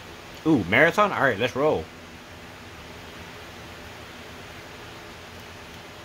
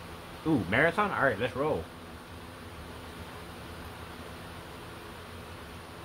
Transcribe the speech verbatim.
Ooh, marathon? Alright, let's roll.